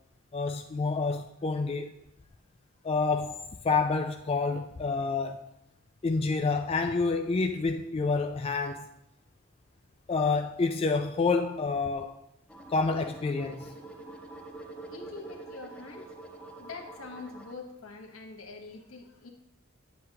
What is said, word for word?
uh, small uh, sponge, uh, fabrics called uh, injera, and you eat with your hands. Uh, it's a whole uh, common experience. Eating with your hands? That sounds both fun and a little